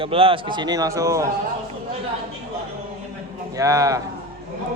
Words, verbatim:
tiga belas ke sini langsung. Ya.